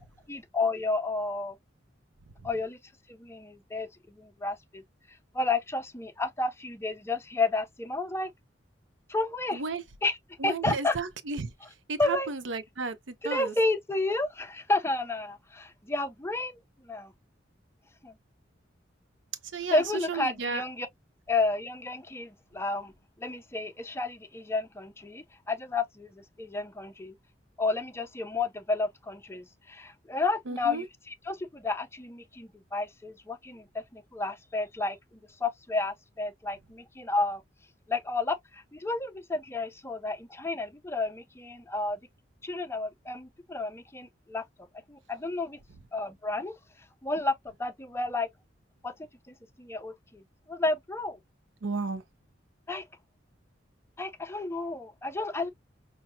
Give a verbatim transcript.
kid or your or or your little sibling is there to even grasp it. But like trust me, after a few days you just hear that same. I was like, from where? Where where exactly? It I'm like, happens like that. It did I say does. it to you? no, no. Their brain no. So So yeah, if we look social at media. young, young, uh, young, young kids, um, let me say, especially the Asian country, I just have to use this Asian country, or let me just say more developed countries. Right now, Mm-hmm. you see those people that are actually making devices, working in technical aspects, like in the software aspect, like making uh, like our lap. This wasn't recently I saw that in China, the people that were making uh, the children that were um people that were making laptop. I think I don't know which uh brand. One laptop that they were like fourteen, fifteen, sixteen year old kids. I was like, bro, Wow. like, like I don't know. I just I